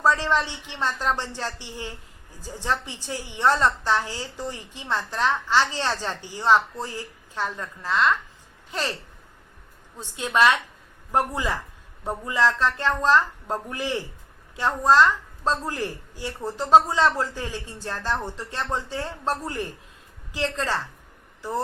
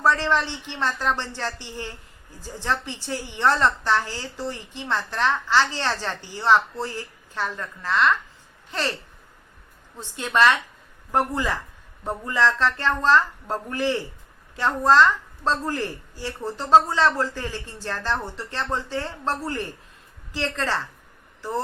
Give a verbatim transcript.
बड़े वाली की मात्रा बन जाती है। जब पीछे य लगता है तो ई की मात्रा आगे आ जाती है, आपको ये ख्याल रखना है। उसके बाद बगुला, बगुला का क्या हुआ? बगुले, क्या हुआ? बगुले। एक हो तो बगुला बोलते हैं, लेकिन ज्यादा हो तो क्या बोलते हैं? बगुले। केकड़ा,